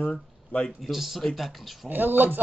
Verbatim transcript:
Like, the, just look like, at that control. It looks